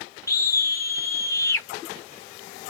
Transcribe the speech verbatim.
(no speech)